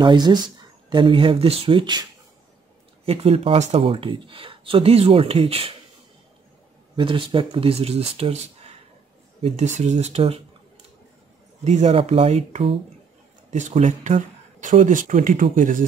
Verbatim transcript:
noises. Then we have this switch, it will pass the voltage. So this voltage with respect to these resistors, with this resistor, these are applied to this collector through this twenty-two K resistor.